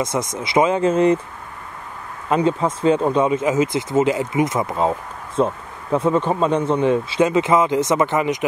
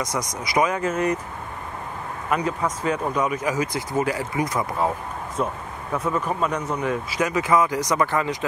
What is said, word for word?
dass das Steuergerät angepasst wird und dadurch erhöht sich wohl der AdBlue-Verbrauch. So, dafür bekommt man dann so eine Stempelkarte, ist aber keine Stempelkarte.